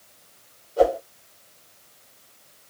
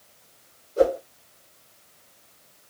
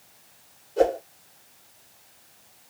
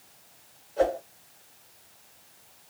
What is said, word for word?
(no speech)